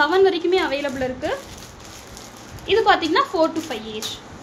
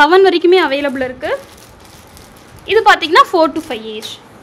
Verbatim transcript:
Seven வரைக்குமே available இருக்குது. இது பார்த்தீங்கன்னா ஃபோர் டு ஃபைவ் ஏஜ்.